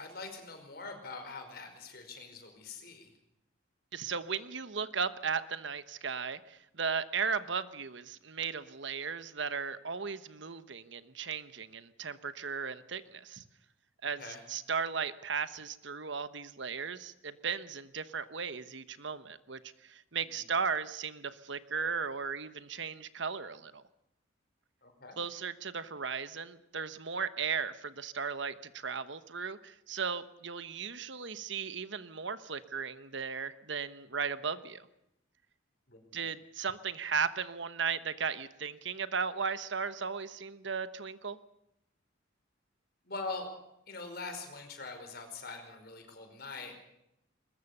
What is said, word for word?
I'd like to know more about how the atmosphere changes what we see. So when you look up at the night sky, the air above you is made of layers that are always moving and changing in temperature and thickness. As Okay. starlight passes through all these layers, it bends in different ways each moment, which makes Mm, stars seem to flicker or even change color a little. Okay. Closer to the horizon, there's more air for the starlight to travel through, so you'll usually see even more flickering there than right above you. Mm. Did something happen one night that got you thinking about why stars always seem to twinkle? Well, you know, last winter I was outside on a really cold night